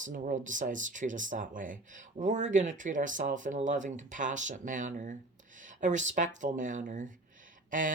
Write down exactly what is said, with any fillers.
and the world decides to treat us that way. We're going to treat ourselves in a loving, compassionate manner, a respectful manner,